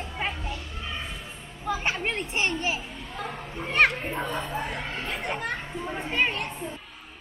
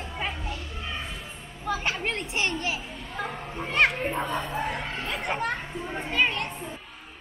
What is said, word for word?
Birthday. Well, not really ten yet. Yeah. This is my experience.